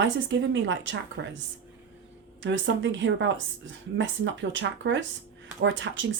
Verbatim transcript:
Isa's giving me like chakras. There was something here about messing up your chakras or attaching